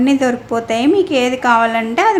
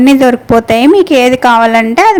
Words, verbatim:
అన్నీ దొరికిపోతాయి. మీకు ఏది కావాలంటే అది